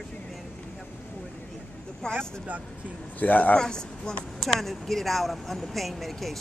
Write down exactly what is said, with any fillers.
humanity to help the poor and the needy. The process of Doctor King was See, I, I, the process, when I'm trying to get it out, I'm under pain medication.